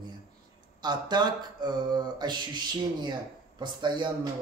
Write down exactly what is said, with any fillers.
А так, э, ощущение постоянного